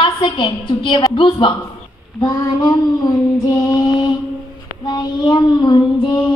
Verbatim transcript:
Last second to give goosebumps. Vanam munje, vayam munje.